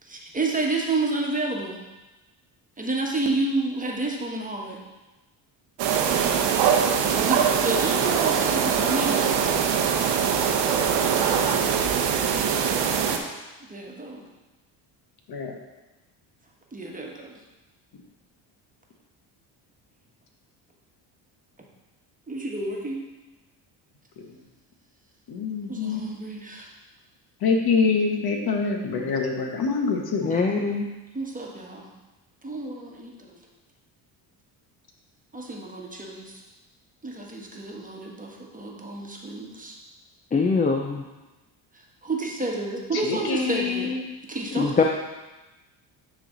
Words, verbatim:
It said this one was unavailable. And then I see you had this one in the hallway. There we go. Where? Yeah, there we go. What you doing, working? Mm. I'm so hungry. Thank you. They probably barely work. I'm hungry too. Mm. What's up, y'all? I don't know what I want to eat though. I'll see my little chilies. They got these good loaded buffalo boneless wings. Ew. Who just said it? Who the fuck just said it? Keep talking.